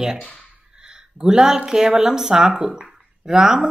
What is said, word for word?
గులాల్ కేవలం సాకు. రాముని